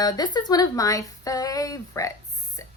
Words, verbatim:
So this is one of my favorites.